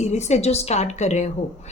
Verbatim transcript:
से जो स्टार्ट कर रहे हो